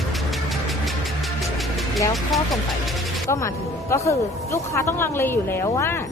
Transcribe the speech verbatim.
แล้วข้อสงสัยก็มาถึงก็คือลูกค้าต้องลังเลอยู่แล้วว่า